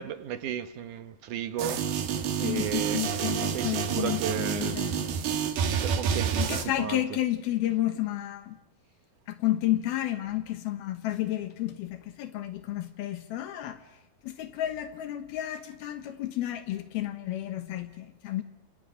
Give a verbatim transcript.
metti in frigo e sei sicura che ti accontenti. Sai che, che ti devo insomma accontentare, ma anche insomma far vedere tutti, perché sai come dicono spesso, ah, tu sei quella a cui non piace tanto cucinare, il che non è vero, sai che... Cioè,